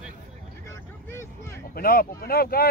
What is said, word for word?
Open up, open up, guys.